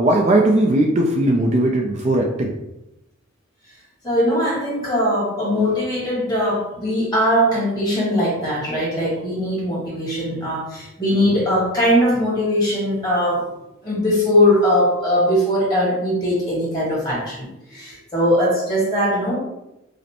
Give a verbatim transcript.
Why why do we wait to feel motivated before acting? So, you know, I think uh, a motivated, uh, we are conditioned like that, right? Like, we need motivation. Uh, we need a kind of motivation uh, before uh, uh, before uh, we take any kind of action. So it's just that, you know,